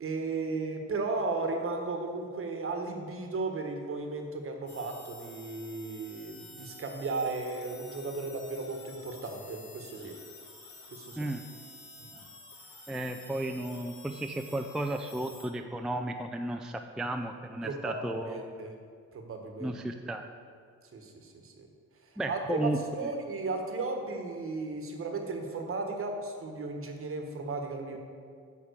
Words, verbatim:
E, però rimango comunque allibito per il movimento che hanno fatto di, di scambiare un giocatore davvero molto importante, questo sì, questo sì. Mm. Eh, poi non, forse c'è qualcosa sotto di economico che non sappiamo, che non è stato, probabilmente. Non si sta. Sì, sì, sì, sì. Beh, altre comunque... passioni, altri hobby, sicuramente l'informatica, studio ingegneria informatica all'università.